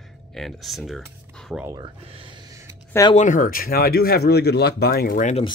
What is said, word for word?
and Cinder Crawler. That one hurt. Now, I do have really good luck buying random